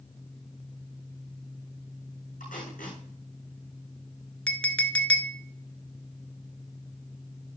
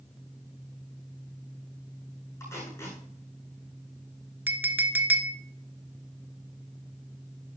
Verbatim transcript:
(no speech)